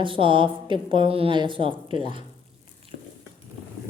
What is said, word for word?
Soft ഇപ്പോഴും നല്ല സോഫ്റ്റില്ല.